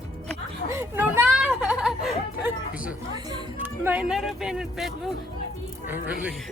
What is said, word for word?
หนูหน้า My another friend in Facebook. Oh really?